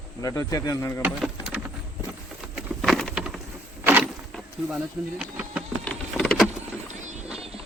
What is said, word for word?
Blood వచ్చేది అంటున్నాడు కాబట్టి బాగా నచ్చుకుంది.